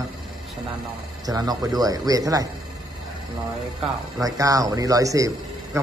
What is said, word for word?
ชนะน็อกชนะน็อกไปด้วยเวทเท่าไหร่ร้อยเก้าร้อยเก้าวันนี้ร้อยสิบ